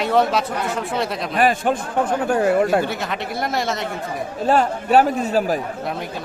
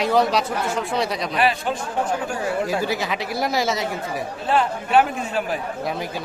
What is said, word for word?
শাহিওয়াল বাছুর তো সবসময় থাকে আপনার? হ্যাঁ, সবসময় থাকে। এই দুটো কি হাটে কিনলেন না এলাকায় কিনছিলেন? না, গ্রামে কিনছিলাম ভাই। গ্রামে